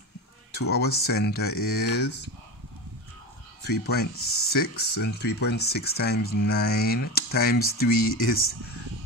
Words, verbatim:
to our center is three point six, and three point six times nine times three is